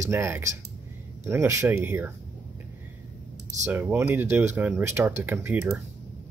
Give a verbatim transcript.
nags. And I'm going to show you here. So what we need to do is go ahead and restart the computer.